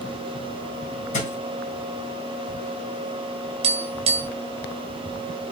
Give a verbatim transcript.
(no speech)